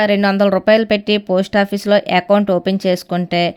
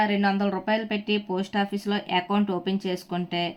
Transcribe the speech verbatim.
రెండు వందల రూపాయలు పెట్టి పోస్ట్ ఆఫీస్లో అకౌంట్ ఓపెన్ చేసుకుంటే